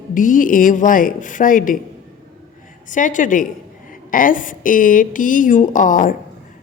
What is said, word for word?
D A Y, Friday. Saturday, S A T U R